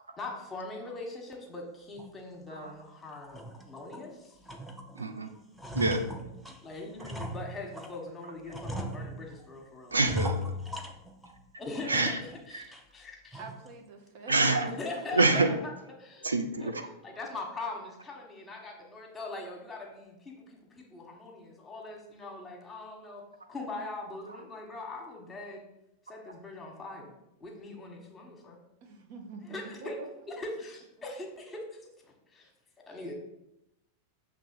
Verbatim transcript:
not forming relationships, but keeping them harmonious. Mm-hmm. Yeah. Like, you can butt heads with folks and don't really get fucking burning bridges for real, for real. I plead the fifth. Like, that's my problem. It's killing me, and I got the north though. Like, yo, you gotta be people, people, people, harmonious. All this, you know, like, I don't know, kumbaya bullshit. I'm like, bro, I will dead set this bridge on fire with me on it too. I'm just like, I need it.